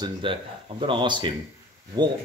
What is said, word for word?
And uh, I'm going to ask him what